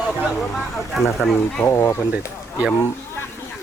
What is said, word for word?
คณะท่านผอ.เพิ่นได้เตรียม